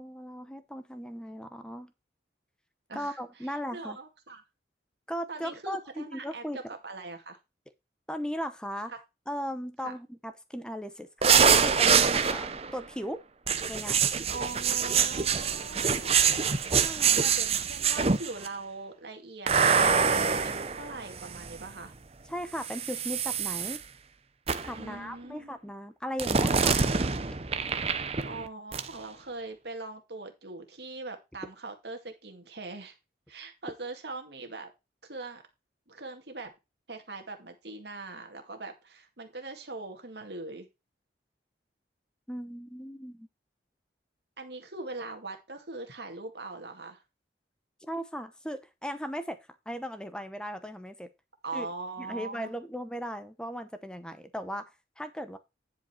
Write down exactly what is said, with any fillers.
เราให้ตองทำยังไงเหรอ? ก็นั่นแหละคเหรอ? ่ะ ค่ะ ก็ ก็ กตอนนี้ค็ ือพัจริง ๆ ก็ฒนาแอปเกี่ยคุยกับ วกับอะไรอะคะ? ตอนนี้เหรอคะ? ค่ะ เอ่อ ตคอ่งะ ทำแอป Skin Analysis ก็คือเป็นตรวจผิว ง่าย ๆ อ๋อ ก็เหมือนแบบอย่างเช่นว่า ผิวเราละเอียด เท่าไร ประมาณนี้เปล่าคะ? ใช่ค่ะ เป็นผิวชนิดแบบไหน ขาดอืน้ำ ไม่ขม าดน้ำ อะไรอย่างเงี้ย อ๋อ ของเราเคยไปลองตรวจอยู่ที่แบบตามเคาน์เตอร์ Skincare เขาจะชอบมีแบบเครื่อง เครื่องที่แบบคล้าย ๆ แบบมาจี้หน้า แล้วก็แบบมันก็จะโชว์ขึ้นมาเลย อืม อันนี้คือเวลาวัด ก็คือถ่ายรูปเอาเหรอคะ? ใช่ค่ะ คือ อา ยังทำไม่เสร็จค่ะ อันนี้ต้องอธิบายไม่ได้ เพราะต้องยังทำไม่เสร็จ อ๋คือยังอธิบายอ รวบ ๆ ไม่ได้ว่ามันจะเป็นยังไง แต่ว่าถ้าเกิดว่า